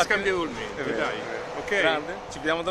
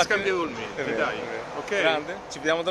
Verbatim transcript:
Scambievole, dai. Ok? Grande? Ci vediamo